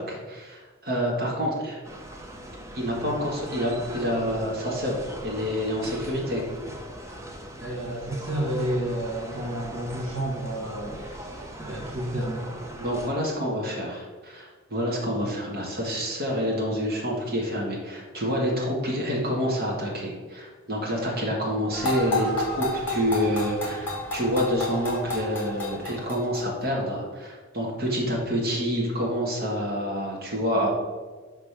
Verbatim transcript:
Euh, par contre, il n'a pas encore. Il a, il a sa sœur, elle est, elle est en sécurité. Euh, sa sœur est euh, dans une chambre euh, tout fermée. Donc voilà ce qu'on va faire. Voilà ce qu'on va faire là. Sa sœur, elle est dans une chambre qui est fermée. Tu vois, les troupes, elles commencent à attaquer. Donc l'attaque, elle a commencé. Les troupes, tu, euh, tu vois de son oncle, euh, elles commencent à perdre. Donc petit à petit, il commence à, tu vois,